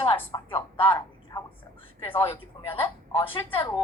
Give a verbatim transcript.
생활할 수밖에 없다라고 얘기를 하고 있어요. 그래서 여기 보면은 어, 실제로